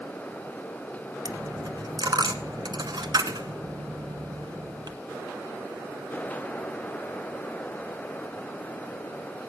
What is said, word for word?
(no speech)